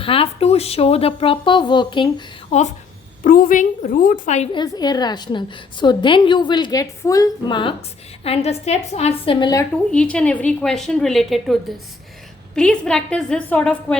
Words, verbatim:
have to show the proper working of proving root five is irrational. So then you will get full marks, and the steps are similar to each and every question related to this. Please practice this sort of question.